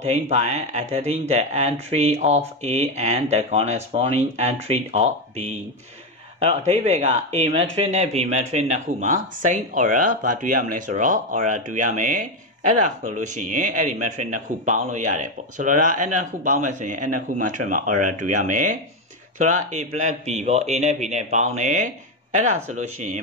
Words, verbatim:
obtained by editing the entry of A and the corresponding entry of B. Alors, David A metric and B metric na huma same order, but do ya mesoro or do ya me? Ada solution any metric na hu pound yare. So la and a hu pound message and a hu matrima or do ya me? So A plus B or A ne B ne pound a solution.